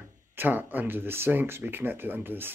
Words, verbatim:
tap under the sink, so we connect it under the